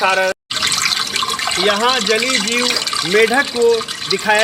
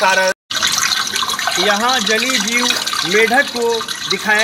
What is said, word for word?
कारण यहाँ जलीय जीव मेढक को दिखाया